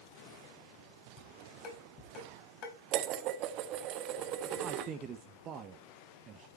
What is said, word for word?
I think it is vile and